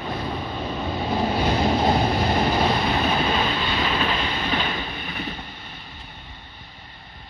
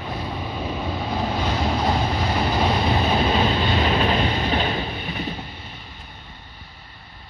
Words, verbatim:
(no speech)